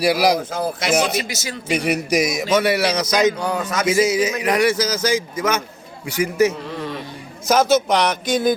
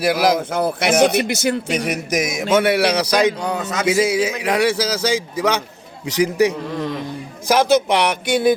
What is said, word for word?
lang. So, kay si Vicente. Vicente. Mo na ilang side. Kini inalis nga side, di ba? Vicente. Sa ato pa kini